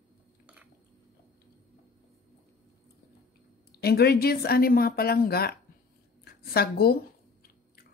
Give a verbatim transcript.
Ingredients ani mga palangga: sago,